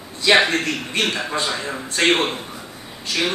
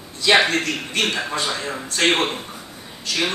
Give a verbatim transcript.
Як не дивно, він так вважає, це його думка. Що